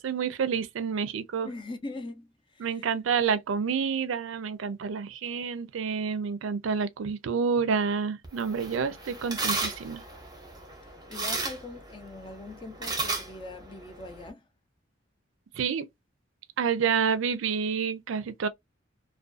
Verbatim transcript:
Soy muy feliz en México. Me encanta la comida, me encanta la gente, me encanta la cultura. No, hombre, yo estoy contentísima. ¿Y has algún, en algún tiempo de tu vida vivido allá? Sí, allá viví casi todo.